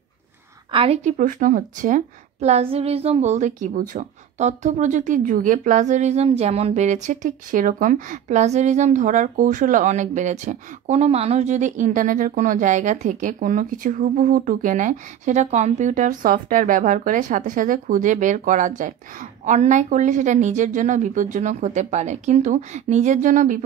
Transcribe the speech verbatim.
আরেকটি প্রশ্ন হচ্ছে প্লাজারিজম বলতে কি বুঝো? তথ্য প্রযুক্তির যুগে প্লাজারিজম যেমন বেড়েছে ঠিক সেরকম প্লাজারিজম ধরার কৌশল অনেক বেড়েছে। কোনো মানুষ যদি ইন্টারনেটের কোনো জায়গা থেকে কোনো কিছু হুবহু টুকে নেয়, সেটা কম্পিউটার সফটওয়্যার ব্যবহার করে সাথে সাথে খুঁজে বের করা যায়। অন্যায় করলে সেটা নিজের জন্য বিপজ্জনক হতে পারে, কিন্তু নিজের জন্য বিপদ